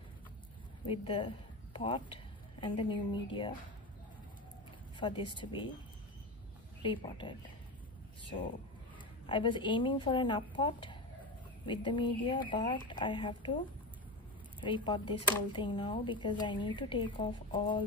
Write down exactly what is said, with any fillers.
with the pot and the new media for this to be repotted. So I was aiming for an up pot with the media, but I have to repot this whole thing now because I need to take off all